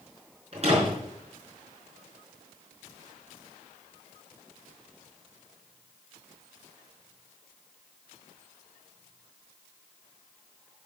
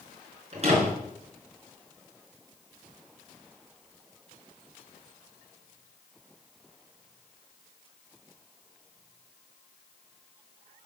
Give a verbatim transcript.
(no speech)